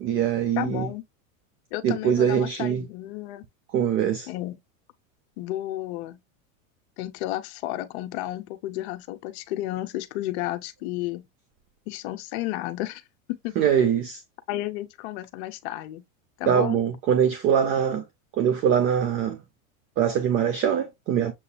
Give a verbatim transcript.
E Tá aí, bom. Eu também depois vou a dar uma gente saidinha. É, conversa. vou tenho que ir lá fora comprar um pouco de ração para as crianças, para os gatos que estão sem nada. É isso. Aí a gente conversa mais tarde, tá Tá bom? bom. Quando a gente for lá na, quando eu for lá na Praça de Marechal, né? Comer a